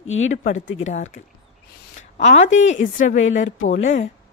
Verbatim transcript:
ஈடுபடுத்துகிறார்கள். ஆதி இஸ்ரவேலர் போல